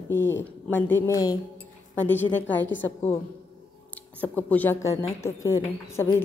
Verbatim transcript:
अभी मंदिर में पंडित जी ने कहा है कि सबको सबको पूजा करना है, तो फिर सभी